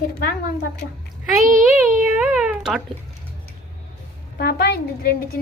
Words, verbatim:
சரி வாங்க வாங்க பார்த்துக்கலாம். ஐயோ பாட்டு பாப்பா இந்த ரெண்டு